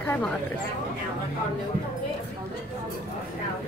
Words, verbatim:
Kein mal anders.